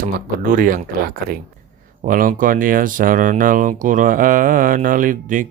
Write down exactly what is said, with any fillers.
semak berduri yang telah kering. Walaqad yassarnal Qur'ana lidzikri